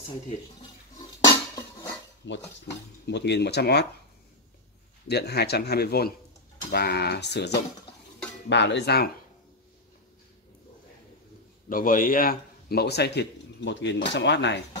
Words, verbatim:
Xay thịt một nghìn một trăm oát, điện hai trăm hai mươi vôn và sử dụng ba lưỡi dao. Đối với mẫu xay thịt một nghìn một trăm oát này